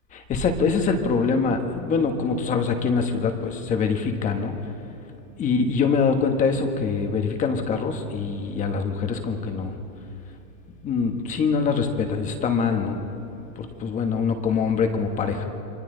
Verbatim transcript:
Exacto, ese es el problema. Bueno, como tú sabes, aquí en la ciudad pues se verifica, ¿no? Y, y yo me he dado cuenta de eso, que verifican los carros y a las mujeres como que no, mm, sí, no las respetan, y está mal, ¿no? Porque pues bueno, uno como hombre, como pareja,